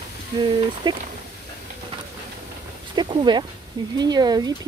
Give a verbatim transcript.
Le steak, steak ouvert, huit, euh, huit pièces.